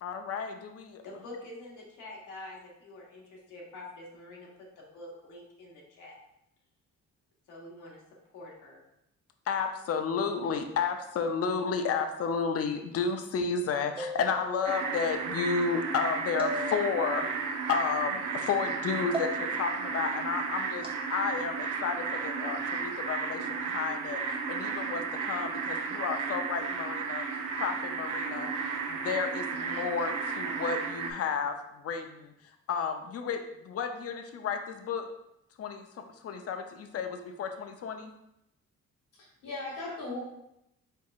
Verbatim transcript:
All right. Do we? The book is in the chat, guys. If you are interested, Prophetess Marina put the book link in the chat. So we want to support her. Absolutely, absolutely, absolutely. Due season, and I love that you. Um, there are four, um, four dues that you're talking about, and I, I'm just, I am excited for the, uh, to read the revelation behind it, and even what's to come, because you are so right, Marina, Prophet Marina. There is more to what you have written. Um, you read. What year did you write this book? twenty, twenty seventeen. You say it was before twenty twenty. Yeah, I got the